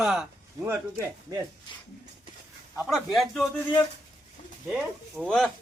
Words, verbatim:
હું હતું કે બેસ આપણે ભેંસ જોતી હતી ભેંસ ઓવે